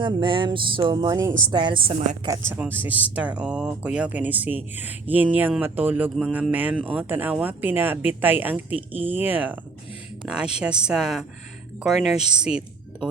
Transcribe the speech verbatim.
Ma'am, so morning style sa mga cat sa kong sister o oh, kuya kani si yin yang matulog mga ma'am o oh, tanawa pinabitay ang tiil naa siya sa corner seat o